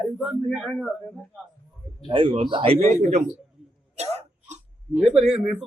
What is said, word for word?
అయిపోయి కొంచెం